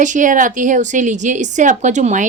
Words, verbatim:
share आती है उसे लीजिए, इससे आपका जो माइंड